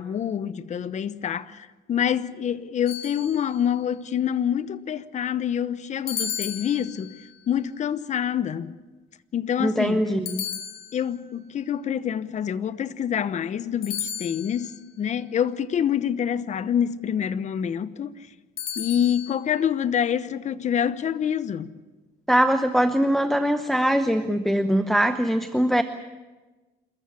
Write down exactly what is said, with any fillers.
saúde, pelo bem-estar, mas eu tenho uma, uma rotina muito apertada e eu chego do serviço muito cansada. Então, assim, Entendi. eu, o que, que eu pretendo fazer? Eu vou pesquisar mais do beach tênis, né? Eu fiquei muito interessada nesse primeiro momento e qualquer dúvida extra que eu tiver, eu te aviso. Tá, você pode me mandar mensagem, me perguntar que a gente conversa.